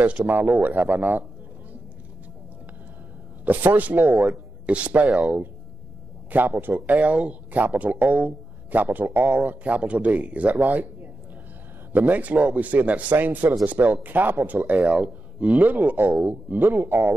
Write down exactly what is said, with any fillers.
to my Lord, have I not? The first Lord is spelled capital L, capital O, capital R, capital D. Is that right? Yes. The next Lord we see in that same sentence is spelled capital L, little o, little r,